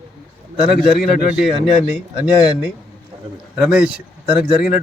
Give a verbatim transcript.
తనకు జరిగినటువంటి అన్యాయాన్ని అన్యాయాన్ని రమేష్ తనకు జరిగిన